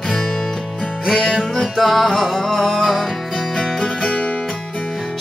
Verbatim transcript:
in the dark.